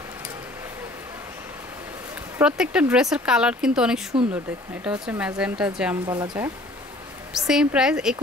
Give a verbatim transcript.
প্রত্যেকটা ড্রেসের কালার কিন্তু অনেক সুন্দর দেখুন এটা হচ্ছে ম্যাজেন্টা জ্যাম বলা যায় সেম প্রাইস